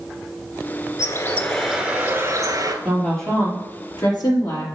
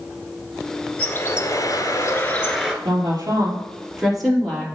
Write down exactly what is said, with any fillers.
Jean Valjean, dressed in black,